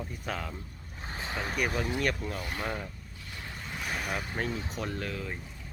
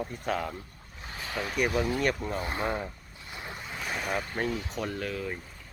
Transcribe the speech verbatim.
ข้อที่สามสังเกตว่าเงียบเหงามากนะครับไม่มีคนเลย